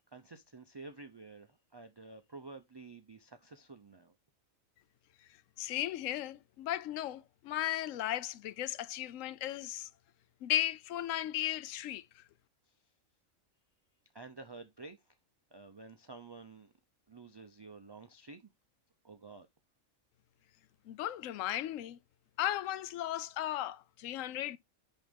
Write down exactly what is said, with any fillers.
consistency everywhere, I'd uh, probably be successful now. Same here, but no, my life's biggest achievement is day four ninety-eight streak. And the heartbreak, uh, when someone loses your long streak, oh god. Don't remind me. I once lost a three hundred